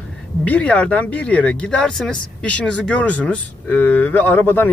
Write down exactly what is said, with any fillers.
Bir yerden bir yere gidersiniz, işinizi görürsünüz ve arabadan